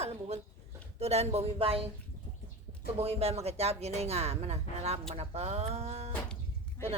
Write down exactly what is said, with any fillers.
แล้วบุมันตัวดันบ่มีใบตัวบ่มีใบมันกระจับอยู่ในงามันน่ะน่ารักมันน่ะป้า